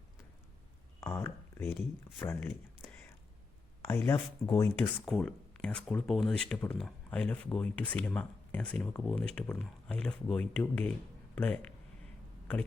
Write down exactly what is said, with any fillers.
Are very friendly. I love going to school. ഞാൻ സ്കൂളിൽ പോകുന്നത് ഇഷ്ടപ്പെടുന്നു. I love going to cinema. ഞാൻ സിനിമക്ക് പോകുന്നത് ഇഷ്ടപ്പെടുന്നു. I love going to game play. കളി